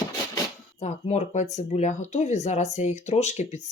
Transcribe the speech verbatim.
Так, морква і цибуля готові. Зараз я їх трошки підсмажу.